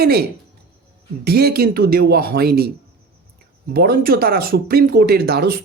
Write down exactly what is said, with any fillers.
এনে ডিএ কিন্তু দেওয়া হয়নি, বরঞ্চ তারা সুপ্রিম কোর্টের দ্বারস্থ